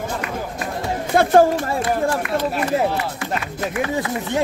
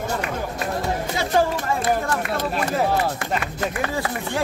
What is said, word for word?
حتى هو معايا كيلعب في الطابور بالليل. الله يحفظك. قال لي واش مزيان